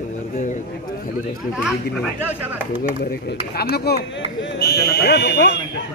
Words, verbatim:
खाली बसले दोघं बरे